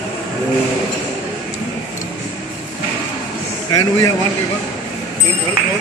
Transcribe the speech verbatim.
And we have one paper.